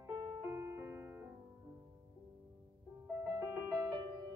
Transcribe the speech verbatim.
(no speech)